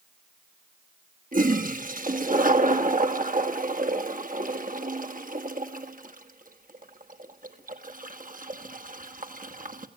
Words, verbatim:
(no speech)